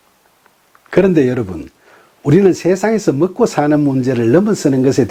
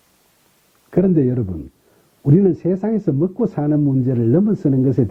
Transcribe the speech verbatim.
그런데 여러분, 우리는 세상에서 먹고 사는 문제를 넘어서는 것에